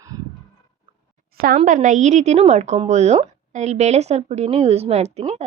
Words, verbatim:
ಸಾಂಬಾರನ್ನ ಈ ರೀತಿಯೂ ಮಾಡ್ಕೊಬೋದು. ನಾನಿಲ್ಲಿ ಬೇಳೆ ಸಾರು ಪುಡಿನೂ ಯೂಸ್ ಮಾಡ್ತೀನಿ.